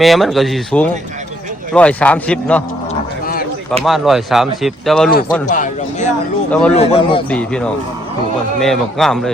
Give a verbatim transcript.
แม่มันก็สิสูงร้อยสามสิบเนาะประมาณร้อยสามสิบแต่ว่าลูกมันแต่ว่าลูกมันมุกดีพี่น้องลูกมันแม่มันงามเลย